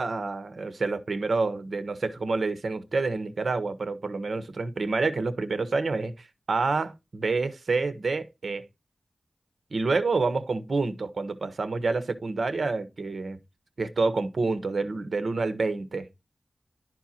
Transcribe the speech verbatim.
o sea, los primeros, de, no sé cómo le dicen ustedes en Nicaragua, pero por lo menos nosotros en primaria, que es los primeros años, es A, B, C, D, E. Y luego vamos con puntos, cuando pasamos ya a la secundaria, que, que es todo con puntos, del, del uno al veinte.